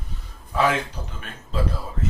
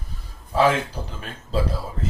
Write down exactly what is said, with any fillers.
આ એક તો તમે બતાવો નહીં.